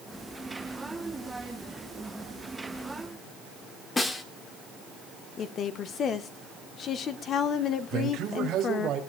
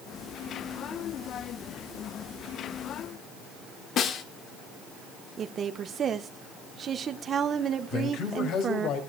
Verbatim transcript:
If they persist, she should tell them in a brief Vancouver and firm,